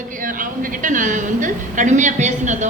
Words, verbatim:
அவங்க கிட்ட நான் வந்து கடுமையாக பேசினதோ